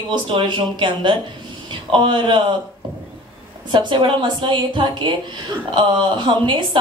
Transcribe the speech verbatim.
वो storage room के अंदर। और सबसे बड़ा मसला ये था कि हमने